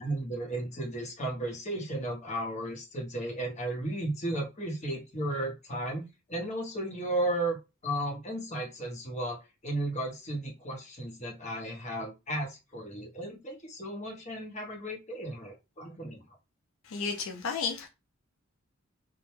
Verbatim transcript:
enter into this conversation of ours today. And I really do appreciate your time and also your um, insights as well in regards to the questions that I have asked for you. And thank you so much and have a great day ahead. Bye for now. You too. Bye.